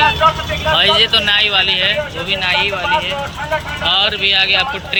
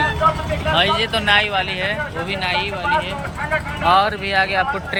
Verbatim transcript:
भाई ये तो नाई वाली है, वो भी नाई वाली है। और भी आगे आपको ट्रेन